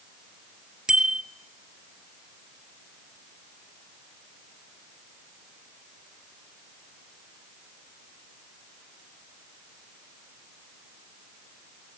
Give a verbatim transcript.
(no speech)